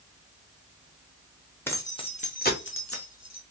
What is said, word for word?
(no speech)